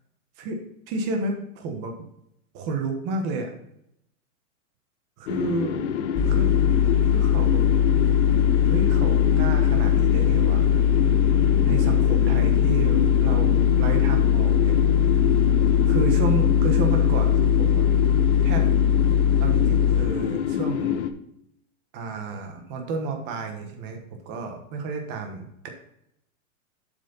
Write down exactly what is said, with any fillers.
พี่พี่เชื่อไหมผมแบบขนลุกมากเลยอะคือคือคือเขาเฮ้ยเขากล้าขนาดนี้ได้ไงวะในสังคมไทยที่เราไร้ทางออกเนี่ยคือช่วงคือช่วงก่อนๆผมแทบเอาจริงๆคือช่วงอ่ามอต้นมอปลายนี่ใช่ไหมผมก็ไม่ค่อยได้ตาม